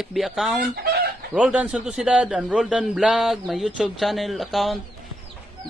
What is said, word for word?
F B account, Roldan Suntusidad, and Roldan Vlog, my YouTube channel account.